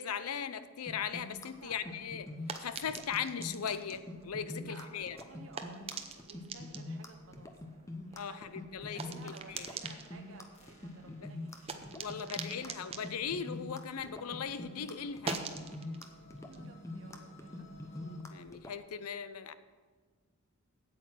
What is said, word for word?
زعلانة كتير عليها، بس انت يعني ايه خففت عني شوية، الله يجزيك الخير. اه حبيبتي الله يجزيك الخير. والله بدعي لها وبدعي له هو كمان، بقول الله يهديه إلها. آمين حبيبتي.